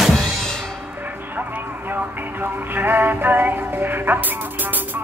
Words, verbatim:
生命有一种绝对，让青春不